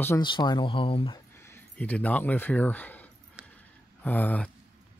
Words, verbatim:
Wasn't his final home. He did not live here uh,